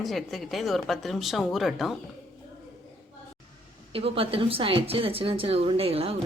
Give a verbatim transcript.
எடுத்துக்கிட்டேன். இது ஒரு பத்து நிமிஷம் ஊறட்டும். இப்போ பத்து நிமிஷம் ஆயிடுச்சு. இதை சின்ன சின்ன உருண்டைகளாக